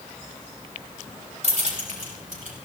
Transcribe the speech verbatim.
(no speech)